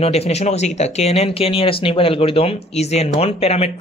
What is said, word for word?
Now definition of K N N K nearest neighbor algorithm is a non-parametric